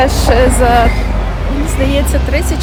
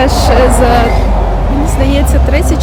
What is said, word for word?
Теж за, здається, тридцять